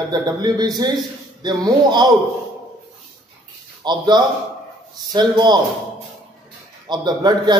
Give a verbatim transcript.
The W B Cs, they move out of the cell wall of the blood capillary.